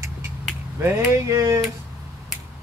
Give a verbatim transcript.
Vegas.